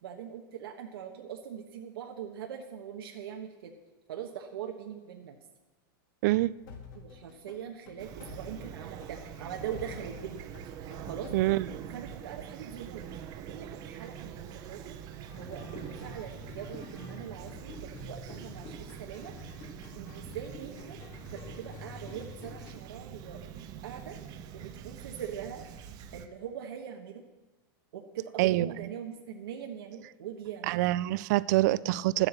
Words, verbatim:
وبعدين قلت لا انتوا على طول اصلا بتسيبوا بعض وهبل، فهو مش هيعمل كده، خلاص ده حوار بيني وبين نفسي. مهم. وحرفيا خلال اسبوعين كان عمل ده عمل ده ودخل البيت خلاص. مم. فانا كنت قاعده حاسه بيه، يعني حاله من الراجل. هو اللي فعلا جابه المنى العاصي كانت وقتها مع شريف سلامه، ان ازاي هي كانت بتبقى قاعده وهي بتسرح شعرها وهي قاعده وبتقول في سرها اللي هو هيعمله، وبتبقى ضربه ايوه، متانيه ومستنيه من يعمله وبيعمله. انا عارفه طرق التخاطر